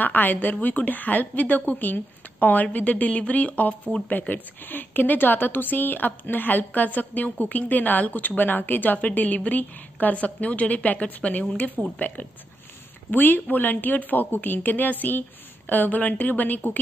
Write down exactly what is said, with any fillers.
either we could help with the cooking और with the delivery of food packets. कहते ਜਾਂ ਤਾਂ ਤੁਸੀਂ अपने ਹੈਲਪ ਕਰ ਸਕਦੇ ਹੋ ਕੁਕਿੰਗ ਦੇ ਨਾਲ ਕੁਝ ਬਣਾ ਕੇ ਜਾਂ ਫਿਰ ਡਿਲੀਵਰੀ ਕਰ ਸਕਦੇ ਹੋ ਜਿਹੜੇ ਪੈਕਟਸ ਬਣੇ ਹੋਣਗੇ food packets. We ਵੋਲੰਟੀਅਰਡ for cooking, ਕਹਿੰਦੇ ਅਸੀਂ ਵੋਲੰਟੀਅਰ ਬਣੇ ਕੁਕਿੰਗ